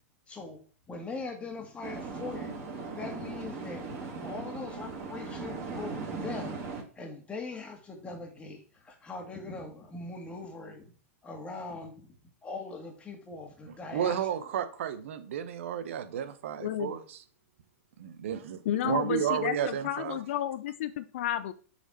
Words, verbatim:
So when they identify it for you, that means that all of those operations go to them, and they have to delegate how they're gonna maneuver it around all of the people of the diaspora. Well, hold on, Christ, Christ, didn't they already identify it for us? Didn't, no, but see, that's the problem, Joel. This is the problem.